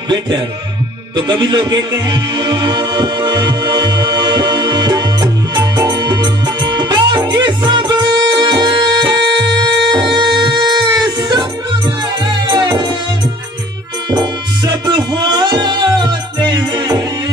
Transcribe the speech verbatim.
बैठे तो कभी लोग कहते हैं बाकी सब सब हो